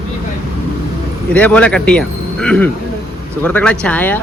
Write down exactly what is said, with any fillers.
ഇതേപോലെ കട്ട് ചെയ്യാം സുഹൃത്തുക്കളെ. ചായ